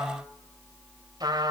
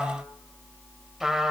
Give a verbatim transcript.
(no speech)